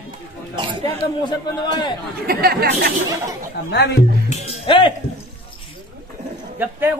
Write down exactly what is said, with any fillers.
क्या तो मुँह से पंदवा है मैं भी जब ते